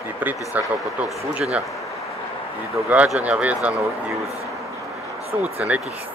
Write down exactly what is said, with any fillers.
i pritisaka oko tog suđenja i događanja vezano i uz suce, nekih